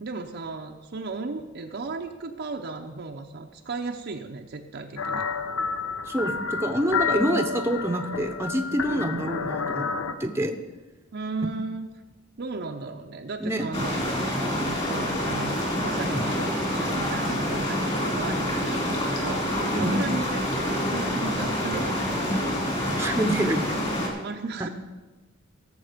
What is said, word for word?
でもさ、そのオンえガーリックパウダーの方がさ、使いやすいよね、絶対的に。そうてかあんまりだから今まで使ったことなくて味ってどうなんだろうなと思ってて。うーん、どうなんだろうね。だってさ、ね、見てる。あれな